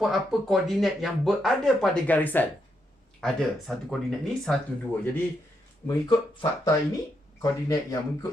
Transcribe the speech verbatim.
apa koordinat yang berada pada garisan. Ada satu koordinat ni, satu, dua. Jadi mengikut fakta ini, koordinat yang mengikut